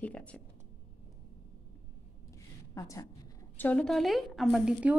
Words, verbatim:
ঠিক আছে। আচ্ছা চলো তাহলে আমরা দ্বিতীয়